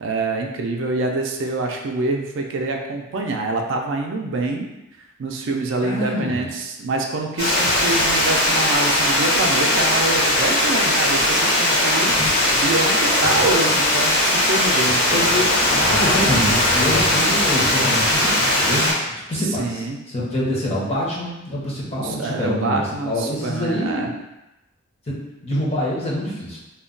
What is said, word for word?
É incrível. E a D C, eu acho que o erro foi querer acompanhar. Ela estava indo bem nos filmes ali Aham. independentes, mas quando quis construir um universo cinemático assim, dia pra noite, ela é não, cara, isso vai construir de onde está hoje, então se perdeu. Foi meio que Exatamente. E aí tinha os, os principais. sim, Você poderia descer o Batman, é o principal, o é, o Super-Homem, o Batman, o principal. Esses Superman, aí, é, você derrubar eles é muito difícil.